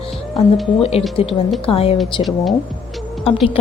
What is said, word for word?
அந்த பூ எடுத்துகிட்டு வந்து காய வச்சுருவோம். அப்படி